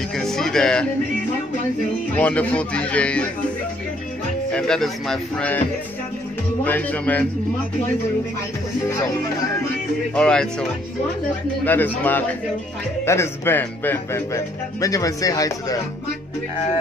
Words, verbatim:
You can see there, wonderful D Js, and that is my friend Benjamin. So, all right, so that is Mark, that is Ben, Ben, Ben, Ben. Benjamin, say hi to them. Uh,